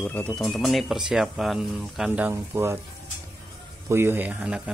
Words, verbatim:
Teman-teman, nih persiapan kandang buat puyuh ya, anak-anak.